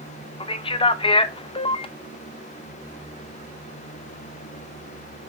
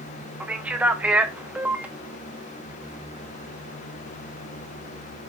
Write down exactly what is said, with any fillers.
Moving to that pier.